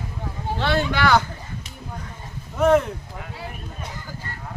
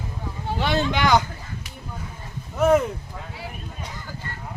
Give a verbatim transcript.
Hey,